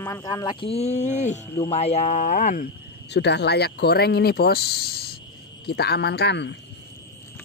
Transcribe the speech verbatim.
Amankan lagi, lumayan. Sudah layak goreng ini, bos. Kita amankan.